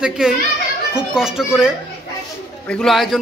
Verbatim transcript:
থেকে খুব কষ্ট করে এগুলো আয়োজন